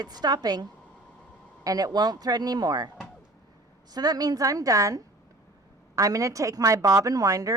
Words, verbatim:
It's stopping and it won't thread anymore. So that means I'm done. I'm going to take my bobbin winder